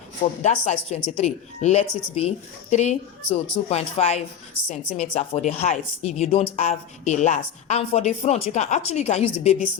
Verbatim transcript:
For that size twenty-three, let it be three to two point five centimeter for the height if you don't have a last. And for the front, you can actually you can use the baby